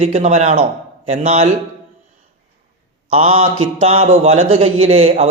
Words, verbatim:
ിക്കുന്നവനാണോ? എന്നാൽ ആ കിതാബ് വലത് കൈയിലെ